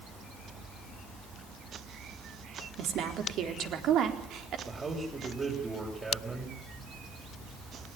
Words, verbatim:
This map appeared to recollect that the house with the ridge door, Cadman.